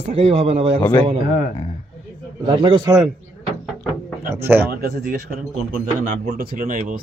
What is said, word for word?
থাকাই হবে না ভাই, এখন হবে না। হ্যাঁ রান্না করে ছাড়েন। আচ্ছা আমার কাছে জিজ্ঞেস করেন কোন কোন জায়গায় নাট বল্টু ছিল না এই